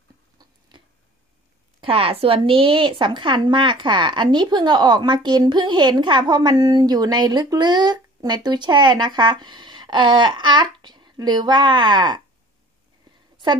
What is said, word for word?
ค่ะส่วนนี้สำคัญมากค่ะอันนี้เพิ่งเอาออกมากินเพิ่งเห็นค่ะเพราะมันอยู่ในลึกๆในตู้แช่นะคะเอ่ออัดหรือว่าแส